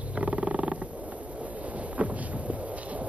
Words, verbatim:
(no speech)